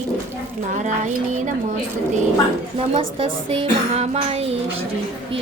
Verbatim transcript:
नारायणी नमोस्तुते नमस्तस्यै महामाये श्री